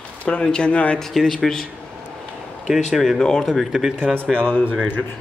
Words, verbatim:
Buranın kendine ait geniş bir, geniş demeyelim de orta büyüklükte bir teras ve alanımız mevcut.